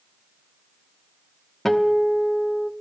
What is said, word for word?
(no speech)